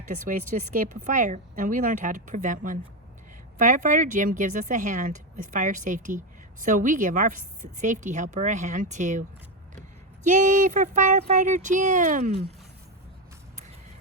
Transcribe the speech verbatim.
practice ways to escape a fire, and we learned how to prevent one. Firefighter Jim gives us a hand with fire safety, so we give our safety helper a hand too. Yay for Firefighter Jim!